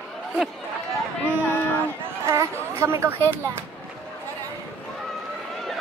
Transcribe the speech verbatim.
mm, ah, déjame cogerla.